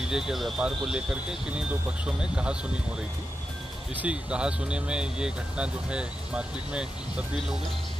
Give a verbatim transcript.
DJ के व्यापार को लेकर के किन्हीं दो पक्षों में कहासुनी हो रही थी। इसी कहासुनी में ये घटना जो है मारपीट में तब्दील हो गई।